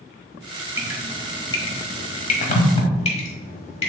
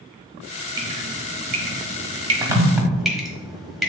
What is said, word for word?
(no speech)